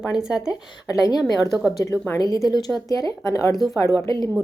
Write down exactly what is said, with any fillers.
પાણી સાથે એટલે અહીંયા મેં અડધો કપ જેટલું પાણી લીધેલું છે અત્યારે અને અડધું ફાળું આપણે લીંબુ